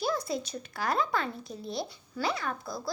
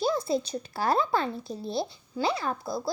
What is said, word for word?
मुश्किलों से छुटकारा पाने के लिए मैं आपको